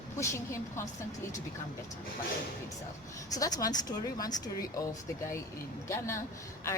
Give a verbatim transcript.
pushing him constantly to become better version of himself. So that's one story, one story of the guy in Ghana. I